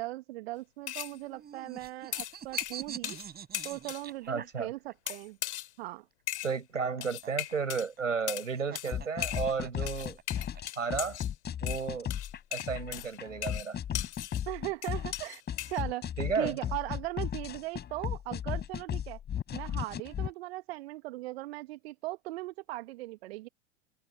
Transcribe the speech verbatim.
Riddles riddles में तो मुझे लगता है मैं एक्सपर्ट हूँ ही, तो चलो हम रिडल्स अच्छा खेल सकते हैं। हाँ तो एक काम करते हैं फिर, रिडल्स खेलते हैं और जो हारा वो असाइनमेंट करके देगा मेरा। चलो ठीक है ठीक है। और अगर मैं जीत गई तो, अगर चलो ठीक है मैं हारी तो मैं तुम्हारा असाइनमेंट करूंगी, अगर मैं जीती तो तुम्हें मुझे पार्टी देनी पड़ेगी।